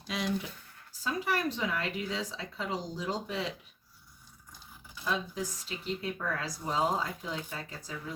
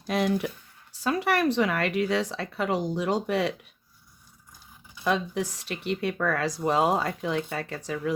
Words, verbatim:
And sometimes when I do this, I cut a little bit of the sticky paper as well. I feel like that gets it really